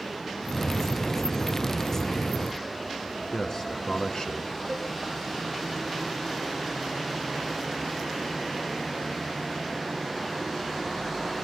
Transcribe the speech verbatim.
Yes, the product should.